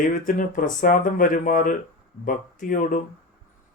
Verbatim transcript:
ദൈവത്തിന് പ്രസാദം വരുമാറ് ഭക്തിയോടും